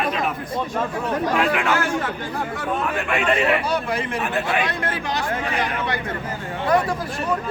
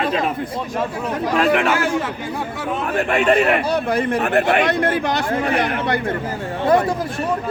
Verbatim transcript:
भाई मेरी भाई मेरी बात सुनो यार भाई मेरी।